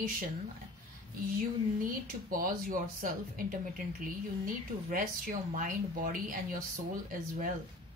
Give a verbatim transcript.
you need to pause yourself intermittently. You need to rest your mind, body, and your soul as well.